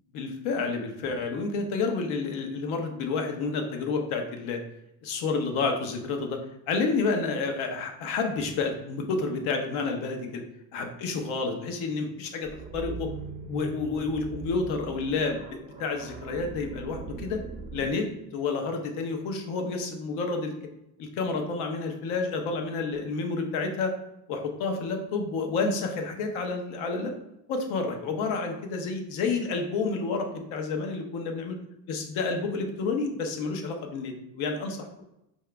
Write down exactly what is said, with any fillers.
بالفعل، بالفعل، ويمكن التجارب ال ال اللي مرّت بالواحد منها التجربة بتاعة ال الصور اللي ضاعت والذكريات اللي ضاعت، علّمني بقى إن أ أح أحبّش بقى الكمبيوتر بتاعي بالمعنى البلدي كده، أحبّشه خالص بحيث إن ما فيش حاجة تخترقه و و والكمبيوتر أو اللاب ب بتاع الذكريات ده يبقى لوحده كده، لا نت ولا هارد تاني يخش، هو بس بمجرد الك الكاميرا أطلّع منها الفلاش أطلّع منها ال الmemory بتاعتها وأحطها في اللابتوب و وأنسخ الحاجات على ال على اللاب وأتفرّج، عبارة عن كده زي زي الألبوم الورقي بتاع زمان اللي كنا بنعمله، بس ده ألبوم إلكتروني بس ما لوش علاقة بالنت، ويعني أنصح